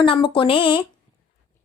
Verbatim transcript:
నమ్ముకునే